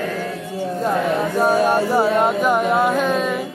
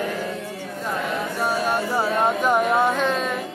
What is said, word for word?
जय जय जय जय हे